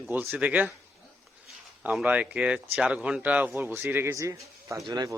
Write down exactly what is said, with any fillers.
গলসি থেকে আমরা একে চার ঘন্টা উপর বসিয়ে রেখেছি, তার জন্যই